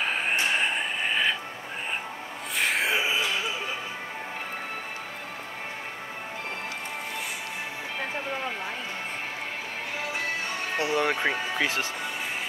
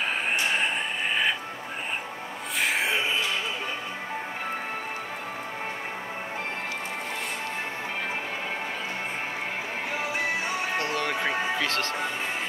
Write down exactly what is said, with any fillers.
Hold on the cre creases.